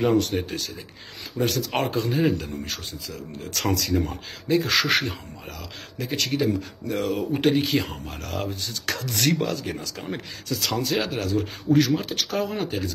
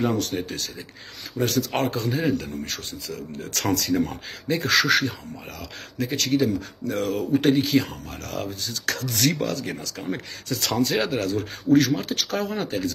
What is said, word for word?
Լանուսները տեսել եք, որ այսպես արկղներ են դնում ինչ-որ այսպես ցանցի նման, մեկը շշի համար է, մեկը չգիտեմ ուտելիքի համար է, այսպես քձի բաց գնաս կանում եք, այսպես ցանցեր է դրած, որ ուրիշ մարդը չկարողանա տեղից